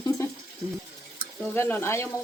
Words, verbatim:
So, ganon. Ayaw mong